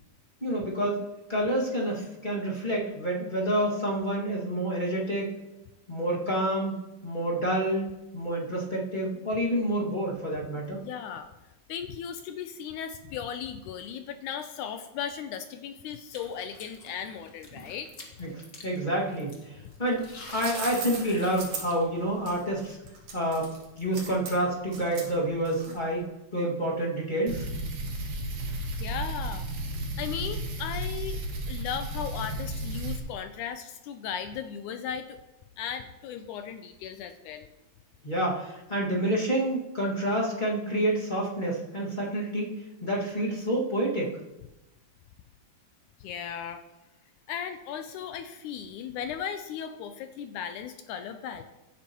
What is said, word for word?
You know, because colors can af- can reflect whe- whether someone is more energetic, more calm, more dull, more introspective, or even more bold for that matter. Yeah, pink used to be seen as purely girly, but now soft blush and dusty pink feel so elegant and modern, right? Ex- exactly. And I, I simply love how, you know, artists uh, use contrast to guide the viewer's eye to important details. Yeah, I mean, I love how artists use contrasts to guide the viewer's eye to and to important details as well. Yeah, and diminishing contrast can create softness and subtlety that feels so poetic. Yeah. And also, I feel whenever I see a perfectly balanced color palette,